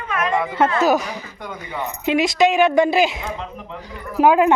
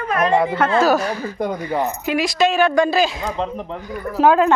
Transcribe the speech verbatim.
ಹತ್ತು ಇನ್ನು ಇಷ್ಟ ಇರೋದು ಬನ್ರಿ ನೋಡೋಣ.